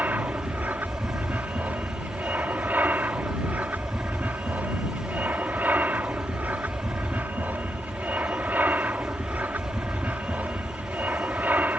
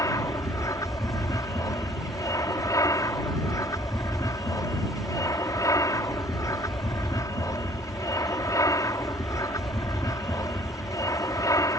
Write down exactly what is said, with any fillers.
(no speech)